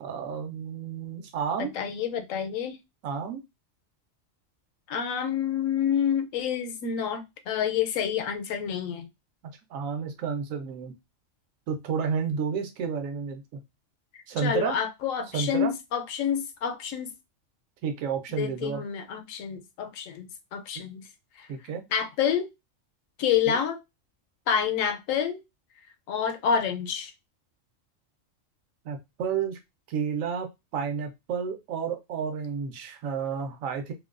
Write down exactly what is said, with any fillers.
अम, आम। बताइए बताइए। आम। आम इज नॉट, ये सही आंसर नहीं है। अच्छा, आम इसका आंसर नहीं है, तो थोड़ा हिंट दोगे इसके बारे में मेरे को? चलो संतरा। आपको संतरा। ऑप्शंस ऑप्शंस ऑप्शंस ठीक है, ऑप्शन दे देती दो हूँ आप। मैं। ऑप्शंस ऑप्शंस ऑप्शंस ठीक है। एप्पल, केला, पाइनएप्पल और ऑरेंज। एप्पल, केला, पाइनएप्पल और ऑरेंज। I think